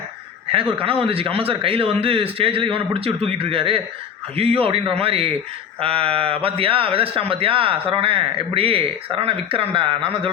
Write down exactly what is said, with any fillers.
எனக்கு ஒரு கனவு வந்துச்சு, கமல் சார் கையில் வந்து ஸ்டேஜில் இவனை பிடிச்சி தூக்கிட்டு இருக்காரு, ஐயோ அப்படின்ற மாதிரி. பார்த்தியா விதச்சிட்டான் பார்த்தியா சரவணன், எப்படி சரவணன் விற்கிறான்டா, நான் தான்